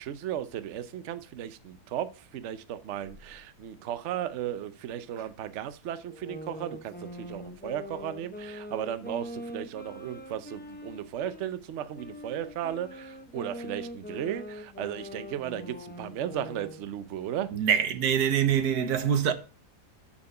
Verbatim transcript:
Schüssel, aus der du essen kannst, vielleicht einen Topf, vielleicht noch mal einen, einen Kocher, äh, vielleicht noch mal ein paar Gasflaschen für den Kocher. Du kannst natürlich auch einen Feuerkocher nehmen, aber dann brauchst du vielleicht auch noch irgendwas, so, um eine Feuerstelle zu machen, wie eine Feuerschale oder vielleicht einen Grill. Also ich denke mal, da gibt es ein paar mehr Sachen als eine Lupe, oder? Nee, nee, nee, nee, nee, nee, nee, das musste.